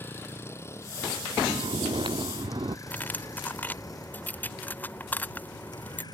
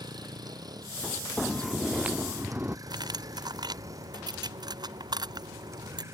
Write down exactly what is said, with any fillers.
(no speech)